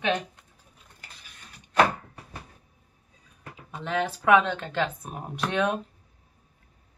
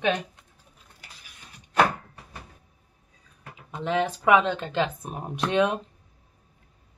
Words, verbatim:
Okay. My last product, I got some um, gel.